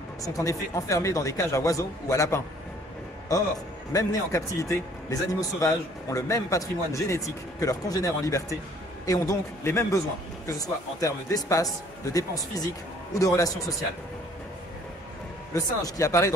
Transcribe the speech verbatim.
sont en effet enfermés dans des cages à oiseaux ou à lapins. Or, même nés en captivité, les animaux sauvages ont le même patrimoine génétique que leurs congénères en liberté et ont donc les mêmes besoins, que ce soit en termes d'espace, de dépenses physiques ou de relations sociales. Le singe qui apparaît dans